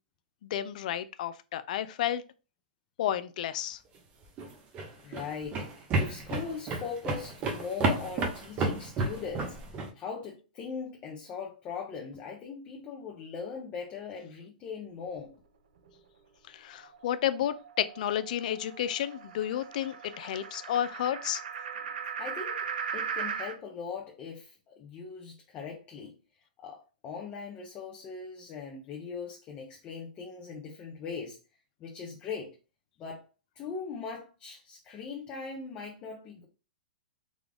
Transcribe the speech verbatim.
them right after. I felt pointless. Right. If schools focused more on teaching students how to think and solve problems, I think people would learn better and retain more. What about technology in education? Do you think it helps or hurts? I think it can help a lot if used correctly. Uh, Online resources and videos can explain things in different ways, which is great. But too much screen time might not be